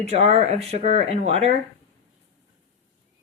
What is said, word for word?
jar of sugar and water.